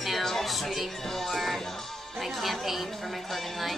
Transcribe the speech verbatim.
now shooting for my campaign for my clothing line.